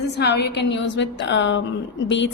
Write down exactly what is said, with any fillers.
This is how you can use with um, beads